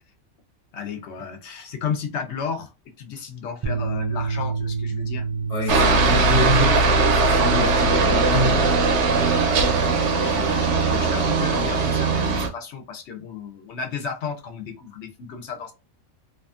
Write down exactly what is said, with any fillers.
Allez, quoi. C'est comme si t'as de l'or et que tu décides d'en faire euh, de l'argent, tu vois ce que je veux dire? Oui. Parce que bon, on a des attentes quand on découvre des films comme ça dans